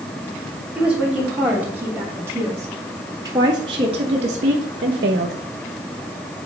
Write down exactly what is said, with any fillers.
He was working hard to keep back the tears. Twice she attempted to speak and failed.